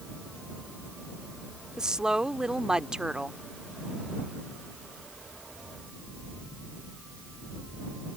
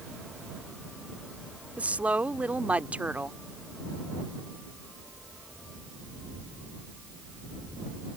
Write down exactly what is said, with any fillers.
The slow little mud turtle.